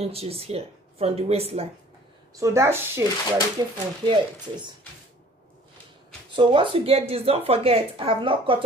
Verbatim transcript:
inches here from the waistline. So that shape we are looking for, here it is. So once you get this, don't forget I have not cut